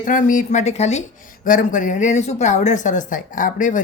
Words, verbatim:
ત્રણ મિનિટ માટે ખાલી ગરમ કરી એટલે એને શું પાવડર સરસ થાય. આપણે